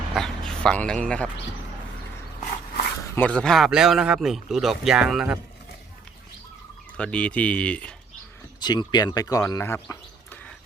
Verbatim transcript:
อ่ะฝั่งนึงนะครับหมดสภาพแล้วนะครับนี่ดูดอกยางนะครับก็ดีที่ชิงเปลี่ยนไปก่อนนะครับ